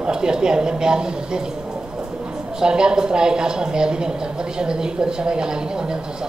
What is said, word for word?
अस्ति अस्ति हामीले म्याद नै भन्थे नि सरकारको प्राय खासमा म्यादी नै हुन्छन् कति समयदेखि कति समयका लागि नै अन्य हुन्छ